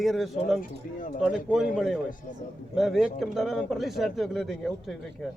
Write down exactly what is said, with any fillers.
सोलन ਤੁਹਾਡੇ ਕੋਈ ਨਹੀਂ ਬਣੇ ਹੋਏ ਮੈਂ ਵੇਖ ਕੇ ਮਤਲਬ ਮੈਂ ਪਰਲੀ ਸਾਈਡ ਤੇ ਅਗਲੇ ਦੇ ਗਿਆ ਉੱਥੇ ਵੇਖਿਆ